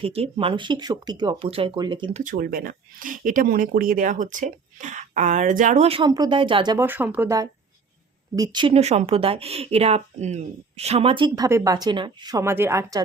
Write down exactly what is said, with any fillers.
থেকে মানসিক শক্তিকে অপচয় করলে কিন্তু চলবে না, এটা মনে করিয়ে দেওয়া হচ্ছে। আর জারোয়া সম্প্রদায়, যাযাবর সম্প্রদায়, বিচ্ছিন্ন সম্প্রদায়, এরা সামাজিকভাবে বাঁচে না, সমাজের আচার